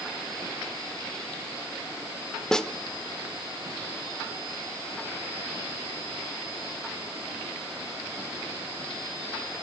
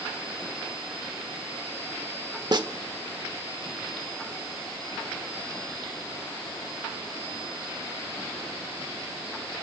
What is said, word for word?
(no speech)